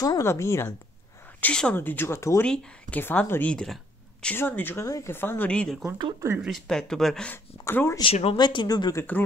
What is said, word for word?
sono da Milan. Ci sono dei giocatori che fanno ridere. Ci sono dei giocatori che fanno ridere, con tutto il rispetto per Krunic. Non metti in dubbio che Krunic